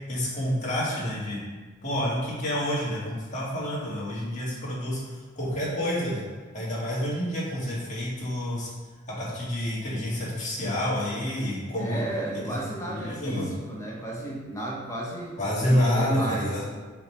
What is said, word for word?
esse contraste, né, de, pô, olha o que que é hoje, né, como tu tava falando, né, hoje em dia se produz qualquer coisa, né, ainda mais hoje em dia com os efeitos a partir de inteligência artificial aí, como É, eles quase nada é utilizam, né, físico, né? Quase nada, quase quase nada, né, tudo é exa-